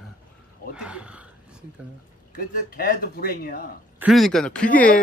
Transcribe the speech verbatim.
어떻게? 그러니까요. 그래서 걔도 불행이야. 그러니까요. 그게